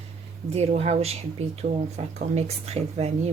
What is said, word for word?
ديروها واش حبيتو فا كوم اكستري فاني